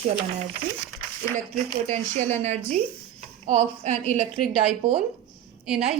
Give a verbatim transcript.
energy. Electric potential energy of an electric dipole in a